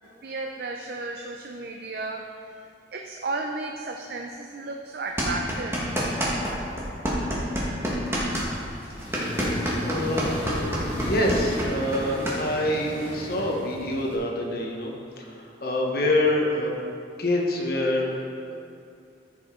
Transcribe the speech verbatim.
Peer pressure, social media, it's all makes substances look so attractive. Yes, uh, I saw a video the other day, you know, uh, where uh, kids were